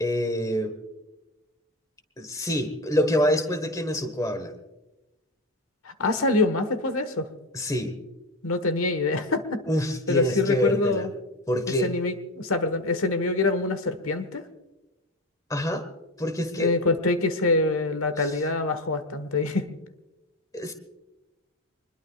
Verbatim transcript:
Eh, sí, lo que va después de que Nezuko habla. Ah, salió más después de eso. Sí. No tenía idea. Uf, Pero tienes sí que vértela. recuerdo ese Porque, anime, o sea, perdón, ese enemigo que era como una serpiente. ajá, porque es que Encontré que se, la calidad bajó bastante. es-